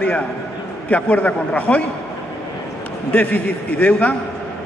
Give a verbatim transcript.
que acuerda con Rajoy, déficit y deuda,